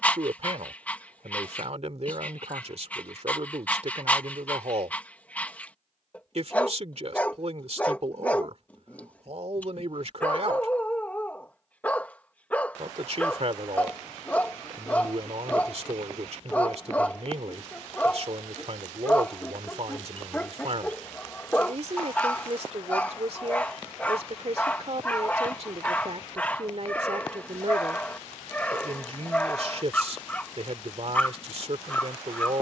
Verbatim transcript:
through a panel, and they found him there unconscious with his rubber boots sticking out into the hall. If you suggest pulling the steeple over, all the neighbors cry out. Let the chief have it all. And then he went on with the story, which interested me mainly by showing the kind of loyalty one finds among these firemen. The reason I think Mister Woods was here was because he called my attention to the fact a few nights after the murder. The ingenious shifts they had devised to circumvent the wall